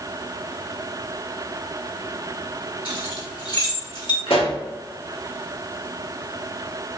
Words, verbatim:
(no speech)